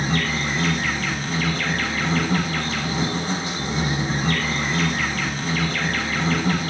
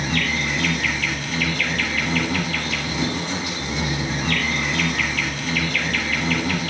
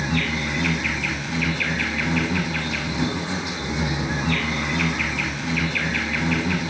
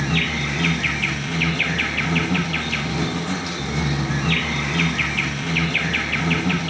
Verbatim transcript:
(no speech)